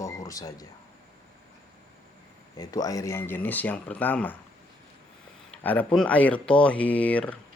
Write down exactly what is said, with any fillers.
tohur saja, yaitu air yang jenis yang pertama. Adapun air tohir